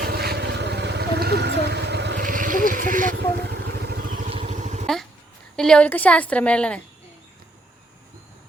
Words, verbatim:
ഇല്ല, അവർക്ക് ശാസ്ത്രമേളാണ്.